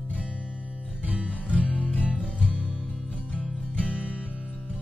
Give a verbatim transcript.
(no speech)